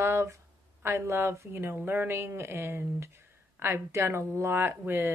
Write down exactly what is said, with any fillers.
love, I love, you know, learning, and I've done a lot with